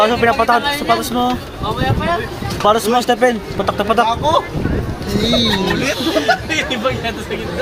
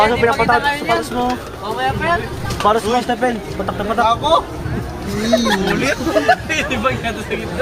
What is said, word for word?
Ano pinapatak sa palos mo? Mamaya pa yan. Palos mo, Stephen. Patak na patak. Ako? Ulit. Ibang yan sa gitna.